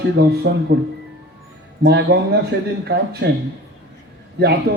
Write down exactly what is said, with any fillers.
দর্শন করি। মা গঙ্গা সেদিন কাঁদছেন যে এত